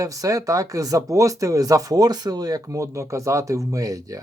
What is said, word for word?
все так запостили, зафорсили, як модно казати, в медіа.